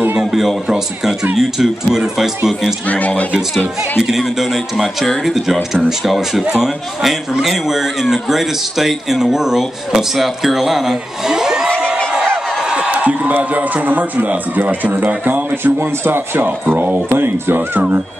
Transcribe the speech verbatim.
We're going to be all across the country. YouTube, Twitter, Facebook, Instagram, all that good stuff. You can even donate to my charity, the Josh Turner Scholarship Fund. And from anywhere in the greatest state in the world of South Carolina, you can buy Josh Turner merchandise at josh turner dot com. It's your one-stop shop for all things Josh Turner.